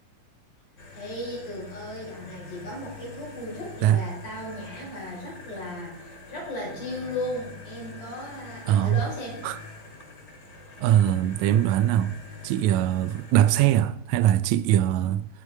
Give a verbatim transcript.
Ê Tường ơi, dạo này chị có một cái thú vui rất Dạ. là tao nhã và rất là rất là chill luôn. Em có à, Ờ, thử đoán xem. ờ, để em đoán nào. Chị ờ, đạp xe à? Hay là chị ờ,